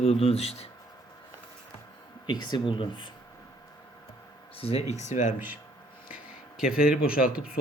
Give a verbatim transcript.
Buldunuz işte. X'i buldunuz. Size X'i vermiş. Kefeleri boşaltıp